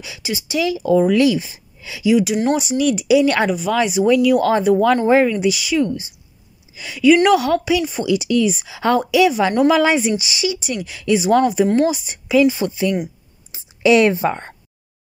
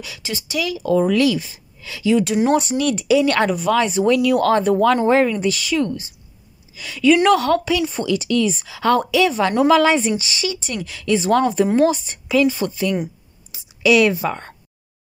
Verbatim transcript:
to stay or leave. You do not need any advice when you are the one wearing the shoes. You know how painful it is. However, normalizing cheating is one of the most painful things ever.